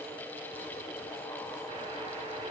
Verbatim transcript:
(no speech)